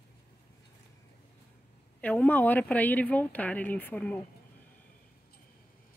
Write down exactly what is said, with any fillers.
É uma hora para ir e voltar, ele informou.